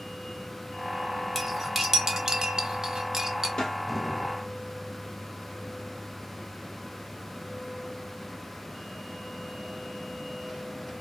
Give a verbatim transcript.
(no speech)